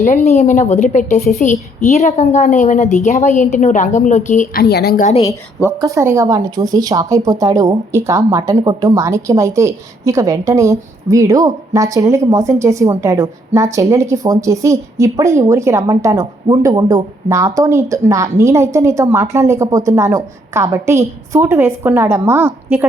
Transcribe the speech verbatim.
పిల్లల్ని ఏమైనా వదిలిపెట్టేసేసి ఈ రకంగానే ఏమైనా దిగావా ఏంటి నువ్వు రంగంలోకి అని అనగానే ఒక్కసారిగా వాడిని చూసి షాక్ అయిపోతాడు ఇక మటన్ కొట్టు మాణిక్యం. అయితే ఇక వెంటనే వీడు నా చెల్లెలికి మోసం చేసి ఉంటాడు, నా చెల్లెలికి ఫోన్ చేసి ఇప్పుడే ఈ ఊరికి రమ్మంటాను, ఉండు ఉండు నాతో నీతో నా నేనైతే నీతో మాట్లాడలేకపోతున్నాను కాబట్టి సూటు వేసుకున్నాడమ్మా ఇక్కడ